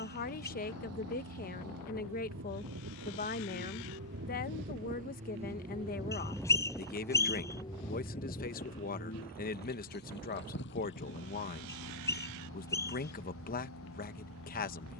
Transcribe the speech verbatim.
A hearty shake of the big hand and a grateful "Goodbye, ma'am." Then the word was given and they were off. They gave him drink, moistened his face with water, and administered some drops of cordial and wine. It was the brink of a black, ragged chasm